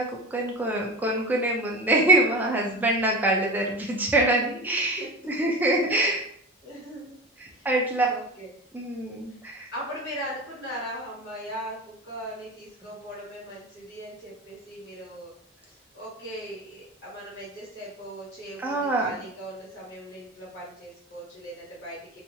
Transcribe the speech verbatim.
కుక్కని కొ కొనుక్కునే ముందే మా హస్బెండ్ నా కళ్ళు తెరిపించాడని. అట్లా. ఓకే. హ్మ్. అప్పుడు మీరు అనుకున్నారా? హమ్మయ్య! కుక్కని తీసుకోపోవడమే మంచిది అని చెప్పేసి మీరు ఓకే. మనం అడ్జస్ట్ అయిపోవచ్చు. ఆ! ఏముంది ఖాళీగా ఉన్న సమయంలో ఇంట్లో పని చేసుకోవచ్చు. లేదంటే బయటికి